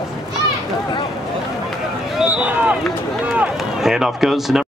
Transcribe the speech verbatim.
Handoff goes to number